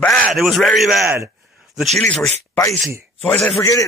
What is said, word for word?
Bad. It was very bad. The chilies were spicy. So I said, forget it.